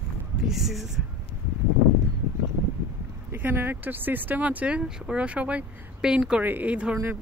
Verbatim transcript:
this is এখানে একটা system আছে, ওরা সবাই পেইন্ট করে এই ধরনের